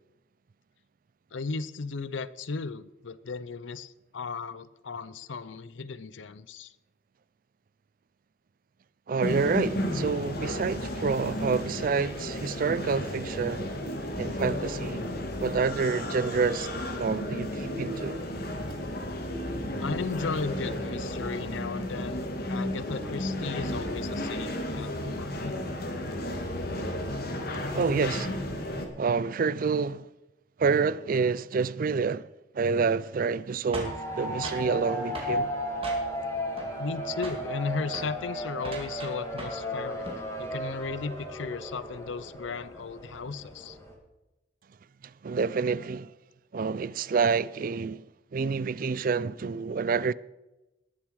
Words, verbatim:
I used to do that too, but then you miss out on some hidden gems. Oh, you're right. So besides pro, uh, besides historical fiction and fantasy, what other genres um, do you deep into? I enjoy a good mystery now and then. Agatha Christie is always a safe bet for me. Oh yes, um, Hercule Poirot is just brilliant. I love trying to solve the mystery along with him. Me too, and her settings are always so atmospheric. You can really picture yourself in those grand old houses. Definitely, um, it's like a mini vacation to another.